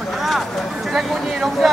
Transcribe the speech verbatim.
再给你龙哥。